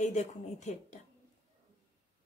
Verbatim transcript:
এই দেখুন এই থ্রেডটা